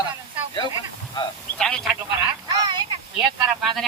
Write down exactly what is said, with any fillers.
चांगली छाटू करा एक करा